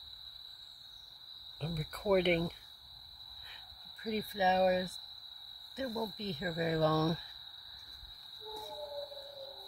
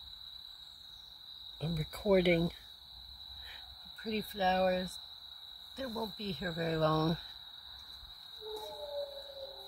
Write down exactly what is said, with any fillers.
I'm recording the pretty flowers. They won't be here very long.